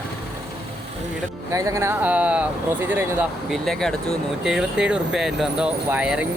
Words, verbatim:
Guys അങ്ങനെ procedure കഴിഞ്ഞതാ ബില്ലൊക്കെ അടച്ചു. നൂറ്റി എഴുപത്തി ഏഴ് റുപ്യ ആയിരുന്നു എന്തോ വയറിങ്